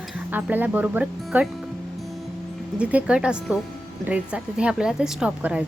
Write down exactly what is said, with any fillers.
आपल्याला बरोबर कट जिथे कट असतो ड्रेसचा तिथे आपल्याला ते स्टॉप करायचं.